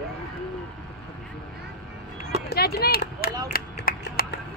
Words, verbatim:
जज में